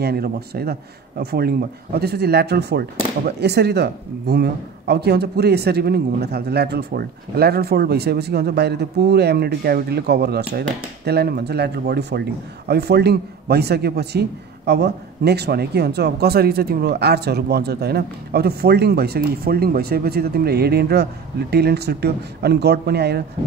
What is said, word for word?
यहाँनिर बस्छ है त फोल्डिङ भयो अब त्यसपछि ल्याटरल फोल्ड अब यसरी त घुम्यो अब के हुन्छ पुरै यसरी पनि घुम्न थाल्छ ल्याटरल फोल्ड ल्याटरल फोल्ड भइसकेपछि के हुन्छ बाहिर त्यो पुरै एम्नियोटिक क्याभिटीले कभर गर्छ है त त्यसलाई नै भन्छ ल्याटरल बडी फोल्डिङ अब फोल्डिङ भइसकेपछि अब नेक्स्ट भने के हुन्छ अब कसरी चाहिँ तिम्रो आर्चहरू बन्छ त हैन अब त्यो फोल्डिङ भइसक्यो फोल्डिङ भइसकेपछि त तिम्रो हेड एन्ड र टेल एन्ड छुट्यो अनि गट पनि आएर